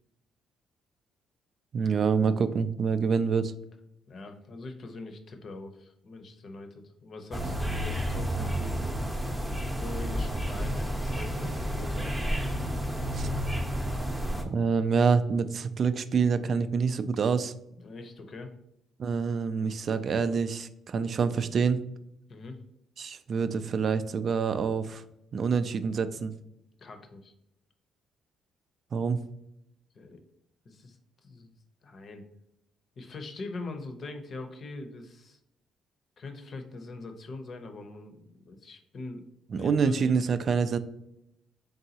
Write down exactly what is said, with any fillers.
Ja, mal gucken, wer gewinnen wird. Ja, also ich persönlich tippe auf Manchester United. Und was sagst du, wird Tottenham diesen norwegischen Verein ins Halbfinale schaffen? Ähm, ja, mit Glücksspiel, da kann ich mich nicht so gut aus. Echt, okay. Ähm, ich sag ehrlich, kann ich schon verstehen. Mhm. Ich würde vielleicht sogar auf ein Unentschieden setzen. Kack nicht. Warum? Äh, Es ist, nein. Ich verstehe, wenn man so denkt, ja, okay, das könnte vielleicht eine Sensation sein, aber man, also ich bin Ein mir Unentschieden ist ja wirklich, keine Set.